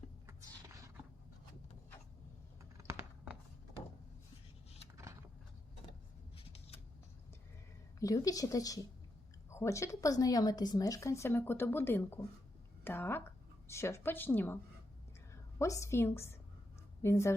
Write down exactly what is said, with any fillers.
Любі читачі, хочете познайомитись з мешканцями котобудинку? Так, що ж, почнімо. Ось Сфінкс. Він завжди